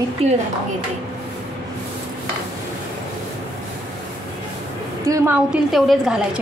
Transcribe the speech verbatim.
तीळ घालून घेते. तीळ मावतील तेवढेच घालायचे.